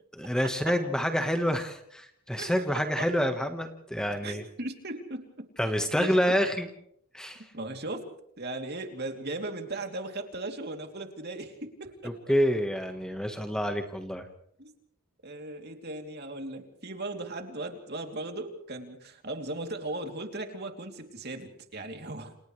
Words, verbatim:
رشاك بحاجة حلوة. رشاك بحاجة حلوة يا محمد يعني. طب استغلى يا أخي. ما هو شفت يعني ايه، بس جايبها من تحت قوي، خدت رشوه وانا في اولى ابتدائي. أوكي يعني ما شاء الله عليك والله. آه، ايه تاني هقول لك، في برضه حد واد واد برضه كان، أو زي ما قلت لك، هو هو قلت لك هو كونسبت ثابت يعني. هو